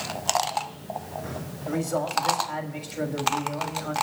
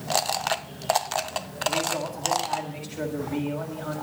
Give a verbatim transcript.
The result of this add a mixture of the real and the